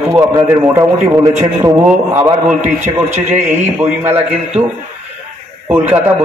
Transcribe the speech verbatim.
আপনাদের মোটামুটি বলেছেন, তবুও আবার বলতে ইচ্ছে করছে যে এই বইমেলা কিন্তু কলকাতা